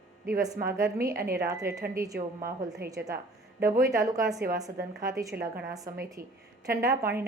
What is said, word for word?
દિવસમાં ગરમી અને રાત્રે ઠંડી જેવો માહોલ થઈ જતા ડભોઈ તાલુકા સેવા સદન ખાતે છેલ્લા ઘણા સમયથી ઠંડા પાણીના